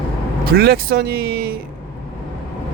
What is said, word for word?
블랙선이